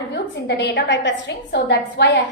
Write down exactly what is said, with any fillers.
Cubes in the data type string, so that's why I